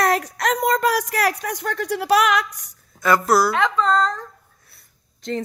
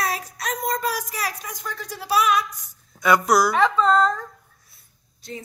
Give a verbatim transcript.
Gags and more Boss Gags. Best records in the box. Ever. Ever.